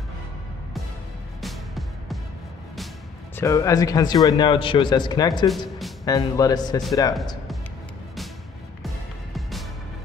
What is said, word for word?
So as you can see right now, it shows as connected, and let us test it out.